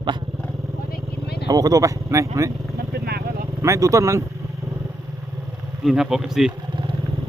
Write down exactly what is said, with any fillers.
ไปเอาโวคาโดไปไหนนี่มันเป็นหมากแล้วเหรอไม่ดูต้นมันนี่ครับผม เอฟ ซี